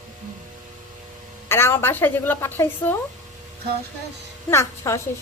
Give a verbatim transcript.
আর আমার বাসায় যেগুলো পাঠাইছো খাওয়া শেষ? না, খাওয়া শেষ